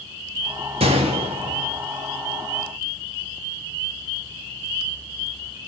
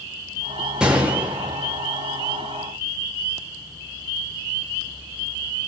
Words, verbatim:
(no speech)